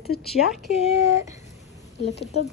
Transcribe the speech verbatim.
The jacket. Look at the